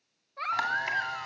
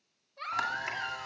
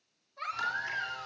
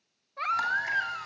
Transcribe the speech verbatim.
(no speech)